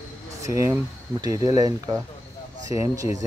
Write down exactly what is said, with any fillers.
same material है इनका, same चीज़ें